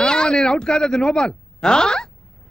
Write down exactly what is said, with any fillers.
నేను అవుట్ కాదు, అది నో బాల్.